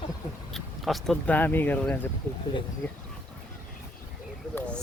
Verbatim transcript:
कस्तो दामी गरेर यहाँ चाहिँ फुल फुलेको छ क्या